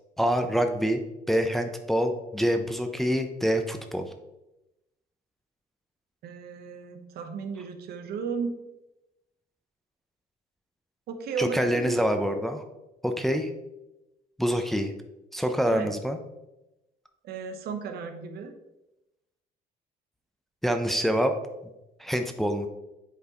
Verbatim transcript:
A. Rugby, B. Handbol, C. Buz hokeyi, D. Futbol. Eee, tahmin yürütüyorum. Hokey Jokerleriniz de olabilir. var bu arada. Hokey, buz hokeyi. Son kararınız Evet. mı? Eee, son karar gibi. Yanlış cevap. Handbol mu?